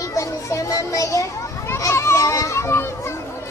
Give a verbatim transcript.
Y cuando sea más mayor, al trabajo.